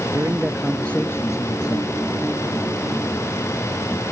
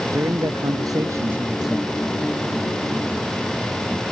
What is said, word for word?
during their conversations in the song.